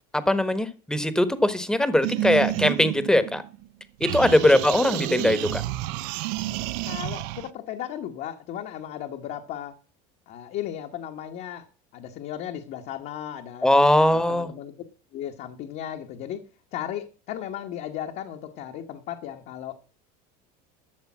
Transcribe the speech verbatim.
Apa namanya, di situ tuh posisinya kan berarti kayak camping gitu ya, Kak. Itu ada berapa orang di tenda itu, Kak? Kalau kita per tenda kan dua, cuman emang ada beberapa, eee, ini apa namanya, ada seniornya di sebelah sana, ada, eee, Oh. teman-temanku di sampingnya gitu. Jadi cari kan memang diajarkan untuk cari tempat yang kalau